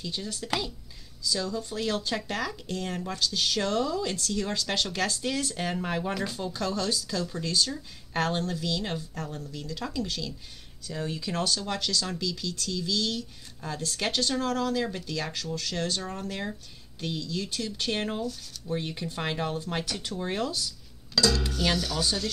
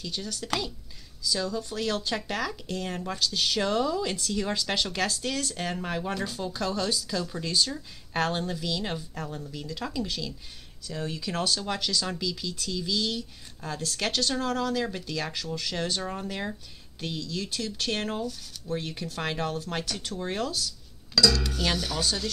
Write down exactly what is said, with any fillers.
teaches us to paint. So hopefully you'll check back and watch the show and see who our special guest is, and my wonderful co-host, co-producer, Alan Levine of Alan Levine, The Talking Machine. So you can also watch this on B P T V. Uh, the sketches are not on there, but the actual shows are on there. The YouTube channel where you can find all of my tutorials, and also the